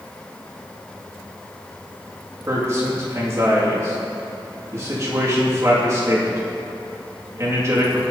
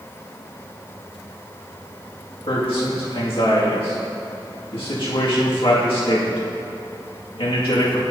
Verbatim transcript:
Ferguson's anxieties. The situation flatly stated. Energetic